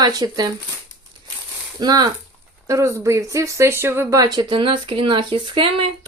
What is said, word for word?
Бачите на розбивці все, що ви бачите на скрінах і схеми,